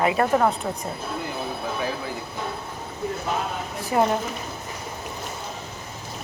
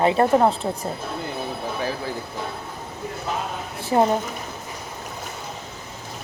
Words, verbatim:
এটাও তো নষ্ট হচ্ছে। চলো